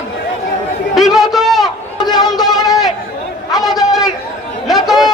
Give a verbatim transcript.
বিগত আন্দোলনে আমাদের নেতা